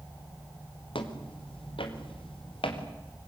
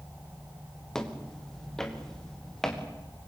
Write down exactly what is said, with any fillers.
(no speech)